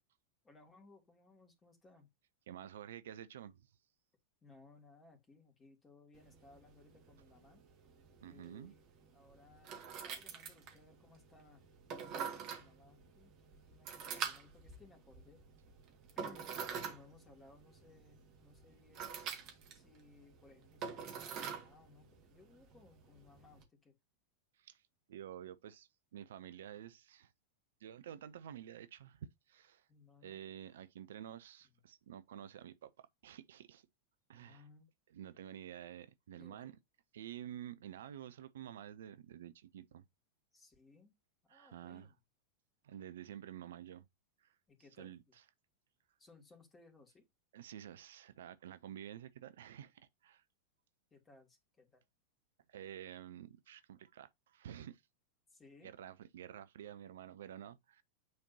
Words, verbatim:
Hola Juanjo, ¿cómo vamos? ¿Cómo está? ¿Qué más, Jorge? ¿Qué has hecho? No, nada, aquí, aquí todo bien. Estaba hablando ahorita con mi mamá Ujú. y ahora estaba llamando a usted a ver cómo está, cómo está su mamá. Y una conversación ahí porque es que me acordé que no hemos hablado, no sé, no sé bien si, por ejemplo, usted vive con su mamá o no, porque yo vivo con, con mi mamá, ¿usted qué? Yo, yo, pues, mi familia es... Yo no tengo tanta familia, de hecho. No, no. Eh, aquí entre nos, pues, no conoce a mi papá. Ah, No tengo ni idea de- del ok, ok. man. Y, mm, y nada, vivo solo con mamá desde, desde chiquito. Sí. Ah, ok. Ajá. Desde siempre mi mamá y yo. ¿Y qué tal? Solitos. ¿Son, son ustedes dos, sí? Sí, esas, la, la convivencia, ¿qué tal? ¿Qué tal? Sí, ¿qué tal? Eh, complicada. Sí. Guerra, fr- guerra fría, mi hermano, pero no.